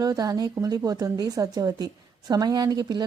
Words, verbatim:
తానే కుమిలిపోతుంది సత్యవతి. సమయానికి పిల్లలు